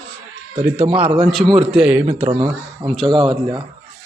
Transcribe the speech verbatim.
तर इथं महाराजांची मूर्ती आहे मित्रांनो आमच्या गावातल्या.